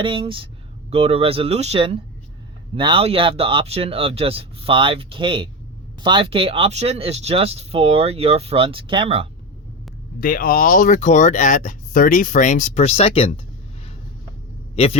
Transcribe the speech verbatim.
settings, go to resolution. Now you have the option of just five K. five K option is just for your front camera. They all record at thirty frames per second. If